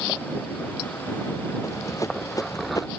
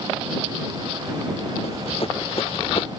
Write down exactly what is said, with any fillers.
(no speech)